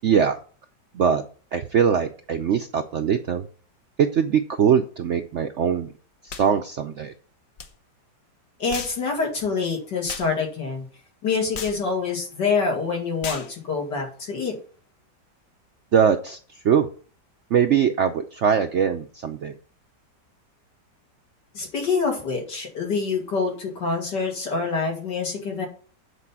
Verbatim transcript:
Yeah, but I feel like I miss out a little. It would be cool to make my own songs someday. It's never too late to start again. Music is always there when you want to go back to it. That's true. Maybe I would try again someday. Speaking of which, do you go to concerts or live music events?